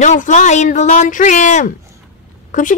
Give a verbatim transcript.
Don't fly in the lunchroom. 그럼